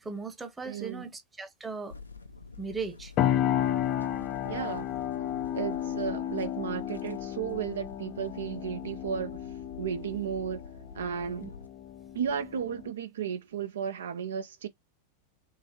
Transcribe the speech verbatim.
For most of us, you know, Mm. it's just a mirage. Yeah, it's uh, like marketed so well that people feel guilty for waiting more, and you are told to be grateful for having a stick